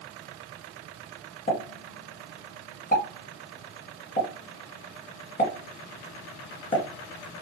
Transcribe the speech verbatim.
(no speech)